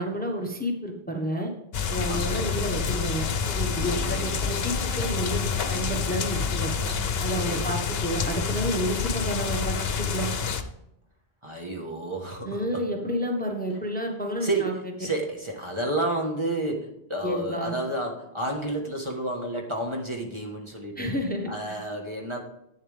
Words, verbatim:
நார்மலா ஒரு சீப்பு இருக்கு பாருங்க. நார்மலா உள்ள வச்சிருந்தாங்க. சீப்புக்கு வந்து பயன்படுத்தலான்னு வச்சுக்கோங்க. அத அவங்க பார்த்துட்டு அடுத்த நாள் முடிச்சுட்டு போறாங்க பிளாஸ்டிக்ல. ஐயோ! ம் எப்படிலாம் பாருங்க, எப்படிலாம் இருப்பாங்கன்னு சரி, நான் கேட்டேன். சரி, சரி. அதெல்லாம் வந்து அ சரிங்களா? அதாவது ஆங்கிலத்தில சொல்லுவாங்கல்ல டாம் அண்ட் ஜெர்ரி கேம்ன்னு சொல்லிட்டு. அ என்ன